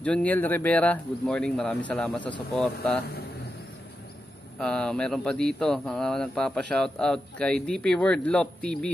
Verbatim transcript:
Joniel Rivera, good morning. Maraming salamat sa suporta. Uh, meron pa dito mga nagpapa-shoutout kay D P World Lop T V.